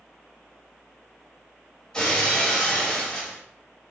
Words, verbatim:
(no speech)